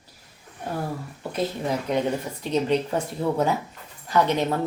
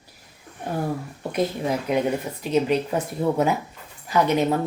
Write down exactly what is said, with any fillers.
Okay ಇವಾಗ ಕೆಳಗಡೆ ಫಸ್ಟಿಗೆ ಬ್ರೇಕ್ಫಾಸ್ಟಿಗೆ ಹೋಗೋಣ. ಹಾಗೆಯೇ ಮಮ್ಮಿ